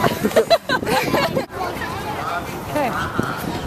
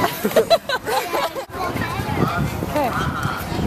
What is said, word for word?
Okay.